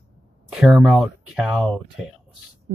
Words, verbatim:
caramel cow tails.